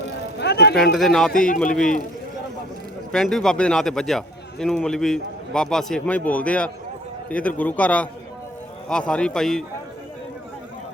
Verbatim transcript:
ਤੇ ਪਿੰਡ ਦੇ ਨਾਂ ਤੇ ਮਤਲਬ ਵੀ ਪਿੰਡ ਵੀ ਬਾਬੇ ਦੇ ਨਾਂ ਤੇ ਵੱਜਿਆ। ਇਹਨੂੰ ਮਤਲਬ ਵੀ ਬਾਬਾ ਸੇਖਵਾਂ ਹੀ ਬੋਲਦੇ ਆ। ਤੇ ਇੱਧਰ ਗੁਰੂ ਘਰ ਆ, ਆਹ ਸਾਰੀ ਭਾਈ